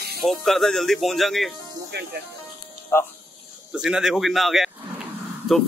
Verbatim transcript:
Hope करते जल्दी पहुंच जाएंगे। दो घंटे पसीना देखो कितना आ गया। तो